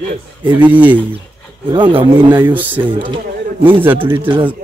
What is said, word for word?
ebiri eyo ebanga mwinayo ssente muyinza tuletera